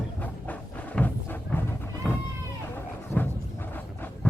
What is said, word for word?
(no speech)